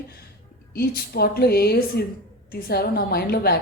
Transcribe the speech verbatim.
each స్పాట్లో ఏ ఏ scene తీసారో నా మైండ్లో బ్యాక్